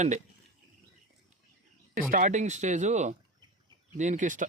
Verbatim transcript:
అండి starting stage దీనికి